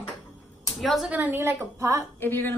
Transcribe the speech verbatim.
You're also gonna need like a pot if you're gonna